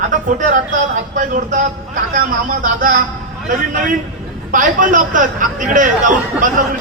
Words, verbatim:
आता खोटे राखतात, हातपाय जोडतात, काका मामा दादा नवीन नवीन पाय पण लावतात तिकडे जाऊन बदलापूर